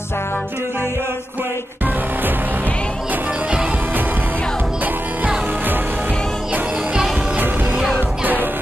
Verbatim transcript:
sound to the earthquake.